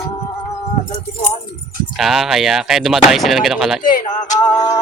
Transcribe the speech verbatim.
Ah, kaya, kaya dumadali sila ng ganong kalay.